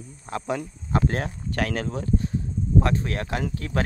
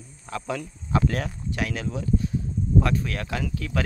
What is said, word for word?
आपण आपल्या चॅनलवर पाठवूया, कारण की